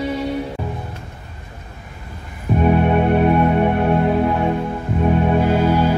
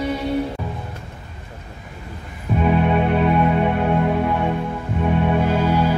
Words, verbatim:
(no speech)